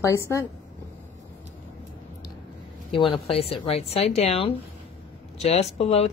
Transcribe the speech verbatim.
placement. You want to place it right side down, just below